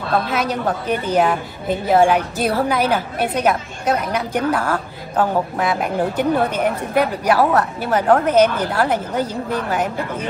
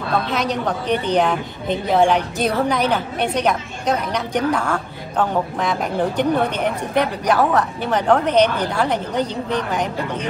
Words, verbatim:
Còn hai nhân vật kia thì à, hiện giờ là chiều hôm nay nè em sẽ gặp các bạn nam chính đó. Còn một mà bạn nữ chính nữa thì em xin phép được giấu ạ. À. Nhưng mà đối với em thì đó là những cái diễn viên mà em rất là yêu.